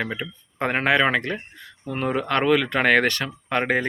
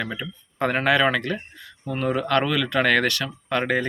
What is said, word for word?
പറ്റും. പതിനെണ്ണായിരം ആണെങ്കിൽ മുന്നൂറ് അറുപത് ലിറ്ററാണ് ഏകദേശം പെർ ഡേയിൽ